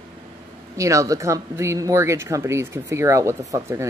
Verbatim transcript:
you know, the comp the mortgage companies can figure out what the fuck they're going